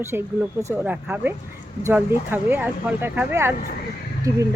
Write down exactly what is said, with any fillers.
সেইগুলোকে ওরা খাবে, জল দিয়ে খাবে আর ফলটা খাবে আর টিফিন